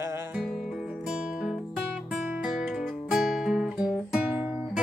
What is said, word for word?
uh,